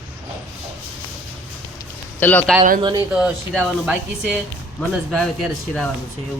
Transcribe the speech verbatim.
ચલો કાંઈ વાંધો નહીં, તો શિરાવાનું બાકી છે. મનોજભાઈ આવે ત્યારે શિરાવાનું છે એવું.